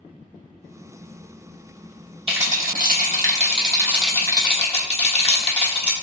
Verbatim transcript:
(no speech)